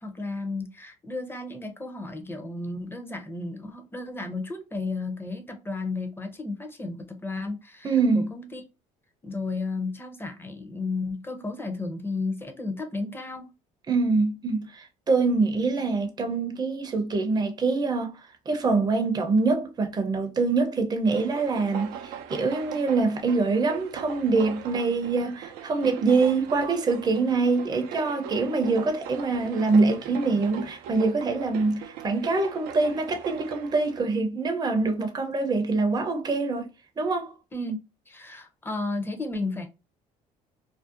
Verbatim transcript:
Hoặc là đưa ra những cái câu hỏi, kiểu, đơn giản đơn giản một chút về, ờ, cái tập đoàn, về quá trình phát triển của tập đoàn, của Ừm. công ty. Rồi, ờ, trao giải, ừm, cơ cấu giải thưởng thì sẽ từ thấp đến cao. Ừm, ừm. Tôi nghĩ là trong cái sự kiện này, cái, ơ, cái phần quan trọng nhất và cần đầu tư nhất thì tôi nghĩ đó là, kiểu, giống như là, phải gửi gắm thông điệp này, ờ, thông điệp gì qua cái sự kiện này để cho, kiểu, mà vừa có thể mà làm lễ kỷ niệm, mà vừa có thể làm quảng cáo cho công ty, marketing cho công ty, rồi thì nếu mà được một công đôi việc thì là quá ô kê rồi, đúng hông? Ừm. Ờ, thế thì mình phải